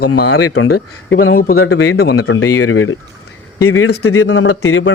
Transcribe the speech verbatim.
മാറിയിട്ടുണ്ട്. ഇപ്പോൾ നമുക്ക് പുതുതായിട്ട് വീണ്ടും വന്നിട്ടുണ്ട് ഈ ഒരു വീട്. ഈ വീട് സ്ഥിതി ചെയ്യുന്നത് നമ്മുടെ തിരുവനന്തപുരം